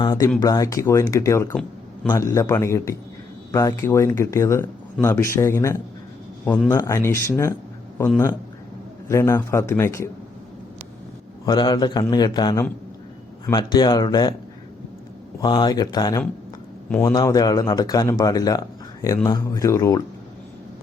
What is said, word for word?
ആദ്യം black coin കിട്ടിയവർക്കും നല്ല പണി കിട്ടി. ബ്ലാക്ക് കോയിൻ കിട്ടിയത് ഒന്ന് അഭിഷേകിന്, ഒന്ന് അനീഷിന്, ഒന്ന് റീന ഫാത്തിമയ്ക്ക്. ഒരാളുടെ കണ്ണ് കെട്ടാനും മറ്റേയാളുടെ വായ കെട്ടാനും മൂന്നാമത്തെ ആൾ നടക്കാനും പാടില്ല എന്ന ഒരു റൂൾ.